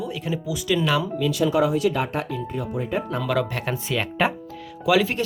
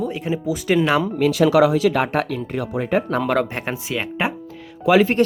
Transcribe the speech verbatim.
এখানে পোস্টের নাম মেনশন করা হয়েছে data entry operator, number of vacancy একটা, কোয়ালিফিকেশন